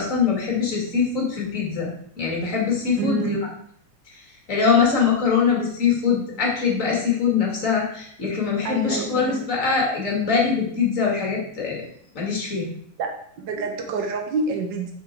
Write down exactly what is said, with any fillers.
اصلا ما بحبش السي فود في البيتزا، يعني بحب السي فود مم. اللي هو مثلا مكرونه بالسي فود، اكلت بقى سي فود نفسها، لكن ما بحبش ايوه خالص بقى جمبري بالبيتزا والحاجات، آه، ماليش فيها. لا بجد جربي البيتزا